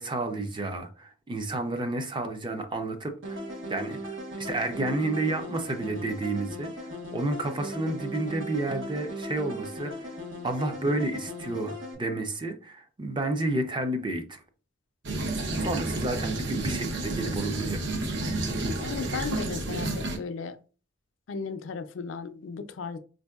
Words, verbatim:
sağlayacağı, insanlara ne sağlayacağını anlatıp, yani işte ergenliğinde yapmasa bile dediğimizi, onun kafasının dibinde bir yerde şey olması, Allah böyle istiyor demesi bence yeterli bir eğitim. Sonrası zaten bir gün bir şekilde gelip onu bulacak. Ben de mesela böyle annem tarafından bu tarz